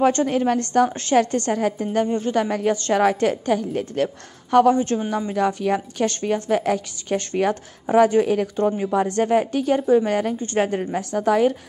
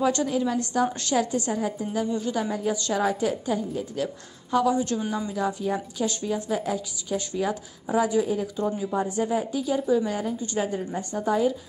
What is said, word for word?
Azərbaycan-Ermənistan şərti sərhəddində mövcud əməliyyat şəraiti təhlil edilib. Hava hücumundan müdafiə, kəşfiyyat və əks kəşfiyyat, radioelektron mübarizə və digər bölmələrin gücləndirilməsinə dair